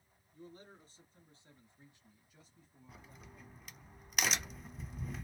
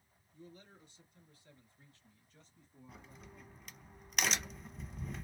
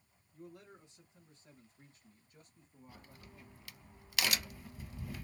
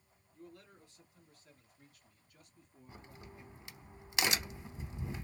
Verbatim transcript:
Your letter of September seventh reached me just before I left.